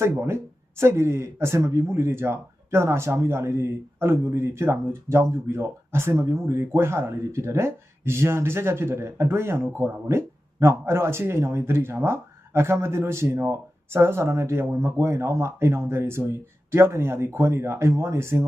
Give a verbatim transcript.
စိတ်ပေါ့လေစိတ်လေးတွေအစင်မပြေမှုလေးတွေကြောင့်ပြဿနာရှာမိတာလေးတွေအဲ့လိုမျိုးလေးတွေဖြစ်တာမျိုးအကြောင်းပြုပြီးတော့အစင်မပြေမှုလေးတွေကွဲဟတာလေးတွေဖြစ်တတ်တယ်ရန်တစ်ချက်ချက်ဖြစ်တတ်တယ်အတွင်းရန်လို့ခေါ်တာပေါ့လေနော်အဲ့တော့အခြေအိမ်အောင်ရင်သတိထားပါအခက်မသိလို့ရှိရင်တော့စာရောစာတမ်းနဲ့တရားဝင်မကွဲရင်တော့မှအိမ်အောင်တယ်ဆိုရင်တယောက်တနေရာဒီခွဲနေတာအိမ်ဘဝကနေစင်